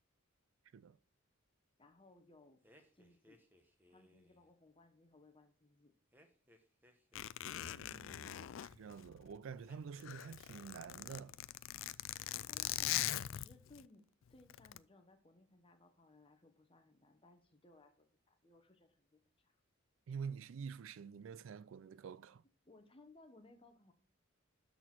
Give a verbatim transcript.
是的。然后有经济，他们经济包括宏观经济和微观经济。这样子，我感觉他们的数学还挺难的。其实对你对像你这种在国内参加高考的人来说不算很难，但其实对我来说很难，因为我数学成绩很差。因为你是艺术生，你没有参加国内的高考。我参加国内高考，